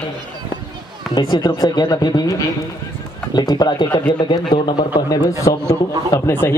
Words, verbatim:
निश्चित रूप से गेंद अभी भी लिट्टी पड़ा के कब्जे में, गेंद दो नंबर पहने हुए सोम टुडू अपने सही